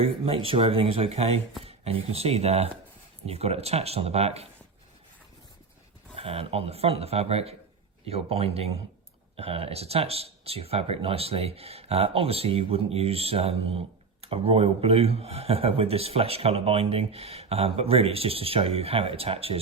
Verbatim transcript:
Make sure everything is okay, and you can see there you've got it attached on the back, and on the front of the fabric your binding uh, is attached to your fabric nicely. Uh, obviously you wouldn't use um, a royal blue with this flesh colour binding, um, but really it's just to show you how it attaches.